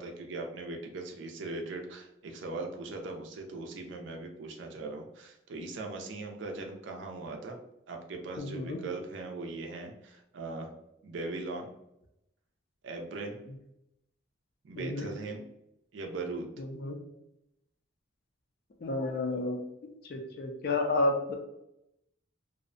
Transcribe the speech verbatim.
है, क्योंकि आपने वेटिकन स्पेस से रिलेटेड एक सवाल पूछा था मुझसे, तो उसी में मैं भी पूछना चाह रहा हूँ। तो ईसा मसीह का जन्म कहाँ हुआ था? आपके पास जो हम्म। विकल्प हैं वो ये हैं: अ, बेबीलोन, एब्रिन, हम्म। बेथलहेम या बरूत। हम्म। अ, अच्छा अच्छा, क्या आप